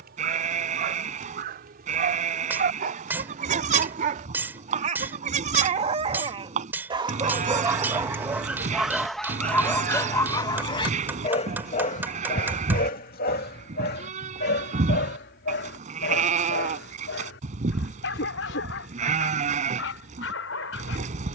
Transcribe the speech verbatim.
(no speech)